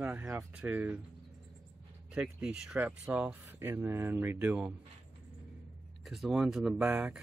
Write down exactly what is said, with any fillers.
I have to take these straps off and then redo them, because the ones in the back